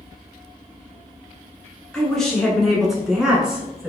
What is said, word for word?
I wish she had been able to dance,